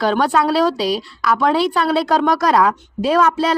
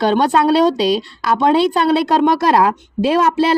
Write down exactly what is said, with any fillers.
कर्म चांगले होते. आपणही चांगले कर्म करा. देव आपल्याला